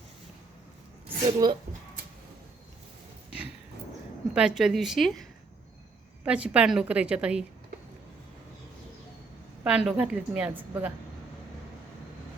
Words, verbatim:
सर्व पाचव्या दिवशी पाचवी पांडव करायच्या ताई. पांडव घातलेत मी आज बघा.